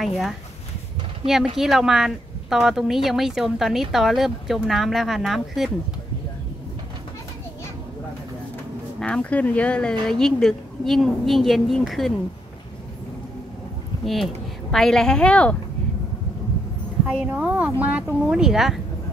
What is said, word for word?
เหรอเนี่ยเมื่อกี้เรามาตอตรงนี้ยังไม่จมตอนนี้ตอเริ่มจมน้ำแล้วค่ะน้ำขึ้นน้ำขึ้นเยอะเลยยิ่งดึกยิ่งยิ่งเย็นยิ่งขึ้นนี่ไปแล้วใครเนาะมาตรงนู้นอีกอะ